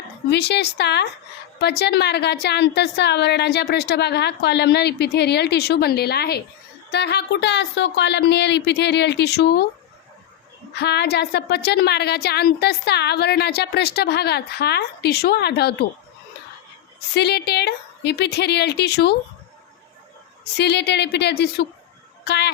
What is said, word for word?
विशेषतः पचन मार्गाच्या अंतस्थ आवरणाच्या पृष्ठभाग हा कॉलमनर इपिथेरियल टिश्यू बनलेला आहे. तर हा कुठं असतो कॉलमनर इपिथेरियल टिश्यू? हा जास्त पचन मार्गाच्या अंतस्थ आवरणाच्या पृष्ठभागात हा टिश्यू आढळतो. सिलेटेड इपिथेरियल टिश्यू सिलेटेड इपिथेरियल टिश्यू काय